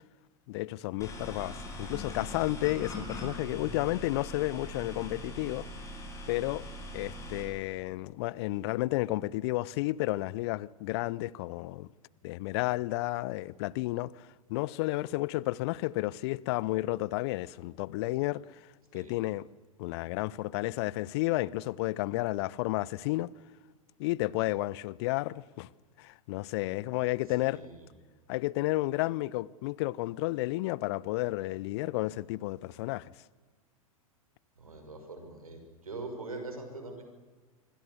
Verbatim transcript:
De hecho son mister más. Incluso K'Sante es un personaje que últimamente no se ve mucho en el competitivo, pero este, bueno, en, realmente en el competitivo sí, pero en las ligas grandes como de Esmeralda, eh, Platino, no suele verse mucho el personaje, pero sí está muy roto también. Es un top laner que tiene una gran fortaleza defensiva, incluso puede cambiar a la forma de asesino y te puede one-shotear. No sé, es como que hay que tener, hay que tener un gran micro, microcontrol de línea para poder eh, lidiar con ese tipo de personajes. No, de todas formas. Eh, yo jugué a Casante también.